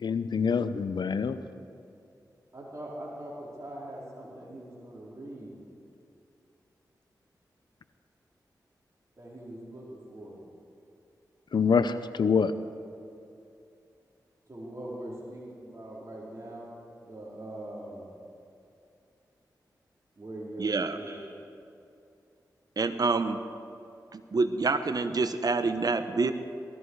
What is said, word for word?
Anything else, anybody else? I thought I thought Ty had something he was going to read that he was looking for. In reference to what? To what we're speaking about right now. The uh, where yeah. And um, with Yakinen just adding that bit